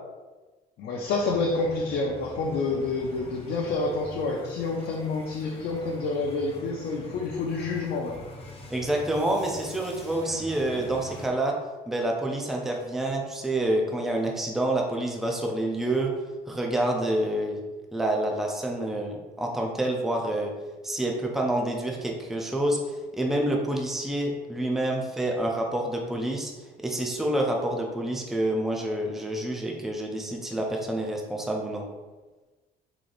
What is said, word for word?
Ouais, ça, ça doit être compliqué, hein. Par contre, de, de- de bien faire attention à qui est en train de mentir, qui est en train de dire la vérité, ça, il faut, il faut du jugement, là. Exactement, mais c'est sûr, tu vois aussi, euh, dans ces cas-là, ben, la police intervient, tu sais, euh, quand il y a un accident, la police va sur les lieux, regarde euh, la, la, la scène euh, en tant que telle, voir euh, si elle peut pas en déduire quelque chose, et même le policier lui-même fait un rapport de police, et c'est sur le rapport de police que moi je, je juge et que je décide si la personne est responsable ou non.